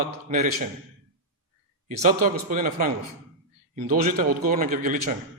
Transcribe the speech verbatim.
nerešeni. И затоа, господине Франглов, им должите одговор на гевгеличани.